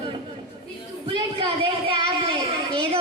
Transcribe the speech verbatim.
Bullet కాదే, tablet. ఏదో